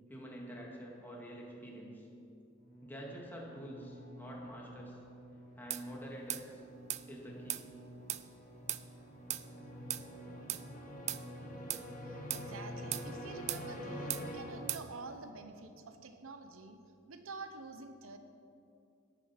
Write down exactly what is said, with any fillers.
human interaction, or real experience. Gadgets are tools, not masters, and moderators is the key. Exactly. If we remember this, we can enjoy all the benefits of technology without losing touch